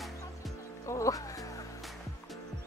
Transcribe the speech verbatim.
Oh.